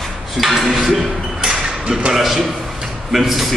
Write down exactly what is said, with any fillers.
Ce qui veut dire ne pas lâcher, même si c'est